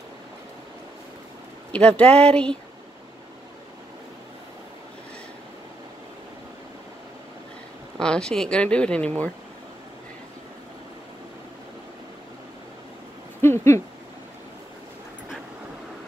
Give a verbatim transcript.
You love Daddy? Oh, she ain't gonna do it anymore.